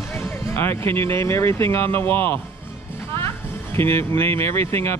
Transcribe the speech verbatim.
All right, can you name everything on the wall? Huh? Can you name everything up